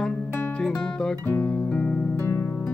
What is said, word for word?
cintaku.